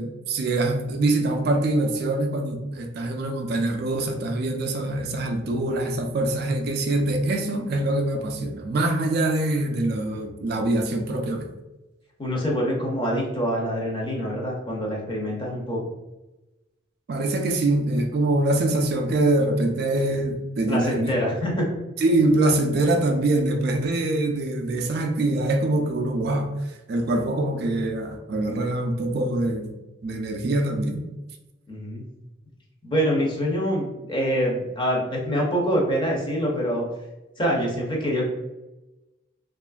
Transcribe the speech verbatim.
Si has visitado un parque de diversiones, cuando estás en una montaña rusa, estás viendo esas, esas alturas, esas fuerzas G que sientes, eso es lo que me apasiona, más allá de, de lo- la aviación propiamente. Uno se vuelve como adicto a la adrenalina, ¿verdad? Cuando la experimentas un poco. Parece que sí, es como una sensación que de repente te llena de vida. Placentera. Sí, placentera también, después de, de, de esas actividades como que uno, wow, el cuerpo como que agarra un poco de, de energía también. Ujú. Bueno, mi sueño, eh, ah, es- me da un poco de pena decirlo, pero, o sea, yo siempre quería